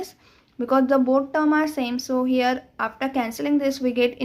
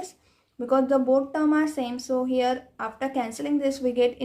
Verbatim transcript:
because the both term are same. So here after cancelling this we get